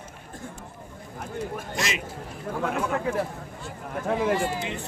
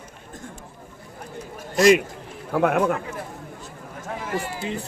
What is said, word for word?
Hey, ambak, ambak.